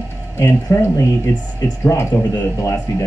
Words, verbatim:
And currently, it's it's dropped over the, the last few decades.